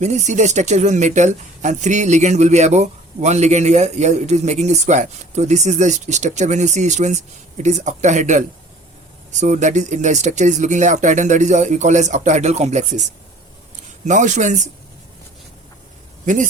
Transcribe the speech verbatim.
When you see the structure of metal and three ligand will be above, one ligand here, here it is making a square. So this is the st structure. When you see students, it is octahedral. So that is in the structure is looking like octahedral. That is uh, we call as octahedral complexes. Now students, when you